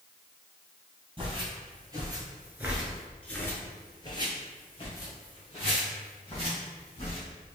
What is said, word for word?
(no speech)